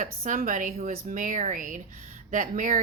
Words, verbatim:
somebody who is married that married